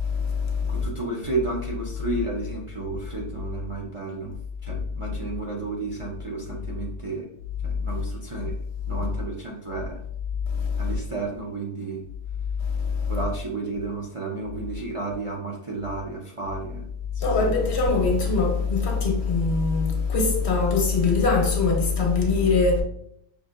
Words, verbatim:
con tutto quel freddo, anche costruire ad esempio col freddo non è mai bello, cioè immagino i muratori sempre costantemente, cioè una costruzione novanta per cento è all'esterno, quindi poracci quelli che devono stare a meno quindici gradi a martellare, a fare. No, ma diciamo che insomma, infatti mh, questa possibilità insomma di stabilire